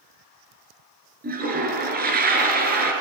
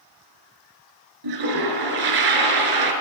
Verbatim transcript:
(no speech)